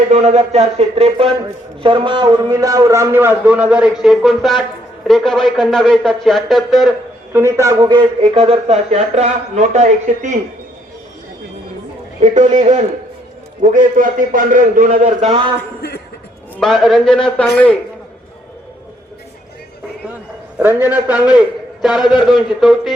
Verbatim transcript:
दोन हजार चारशे त्रेपन्न, शर्मा उर्मिला रामनिवास दोन हजार एकशे एकोणसाठ, रेखाबाई खंडागळे सातशे अठ्याहत्तर, सुनीता गुगे एक हजार सहाशे अठरा, नोटा एकशे तीन, इटोलीगन गुगे स्वाती पांडुरंग दोन हजार दहा, रंजना सांगळे रंजना सांगळे चार हजार दोनशे चौतीस.